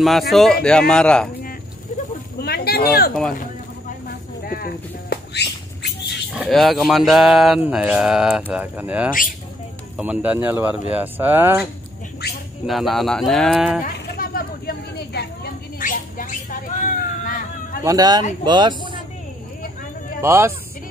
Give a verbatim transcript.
Masuk dia marah. Komandan oh, komandan. Ya komandan, ya silakan ya. Komandannya luar biasa. Ini anak-anaknya. Komandan, bos, bos.